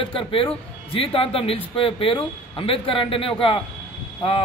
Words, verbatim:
అంబేద్కర్ పేరు జీవితాంతం నిలిచిపోయే పేరు. అంబేద్కర్ అంటేనే ఒక